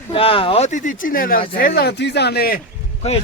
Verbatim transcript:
자, 어디든지 찌내라. 세상 뒤상에